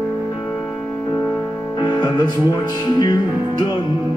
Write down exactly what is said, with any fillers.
And that's what you've done.